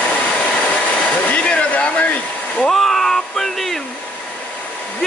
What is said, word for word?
Владимир Адамович! О, блин!